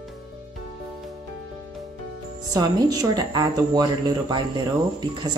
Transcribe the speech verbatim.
So I made sure to add the water little by little because